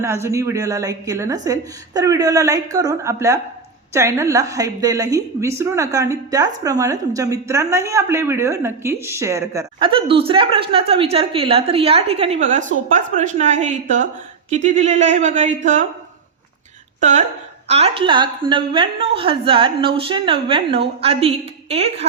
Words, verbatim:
अजूनही व्हिडिओला लाईक केलं नसेल तर व्हिडिओला लाईक करून आपल्या चॅनलला हाईप द्यायलाही विसरू नका आणि त्याचप्रमाणे तुमच्या मित्रांनाही आपले व्हिडिओ नक्की शेअर करा। आता दुसऱ्या प्रश्नाचा विचार केला तर या ठिकाणी बघा सोपाच प्रश्न आहे। इथं किती दिलेले आहे बघा इथं, तर आठ लाख नव्याण्णव हजार नऊशे नव्याण्णव अधिक एक